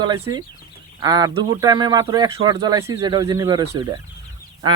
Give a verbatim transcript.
জ্বলাইছি আর দুপুর টাইমে মাত্র একশো ওয়াট জ্বলাইছি, যেটা ওই যে নিবার হয়েছে ওইটা।